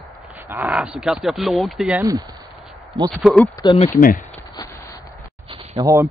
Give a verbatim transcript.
Ah, så kastar jag för lågt igen. Måste få upp den mycket mer. Jag har en